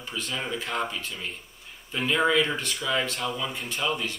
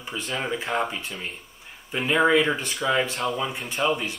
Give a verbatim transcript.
presented a copy to me. The narrator describes how one can tell these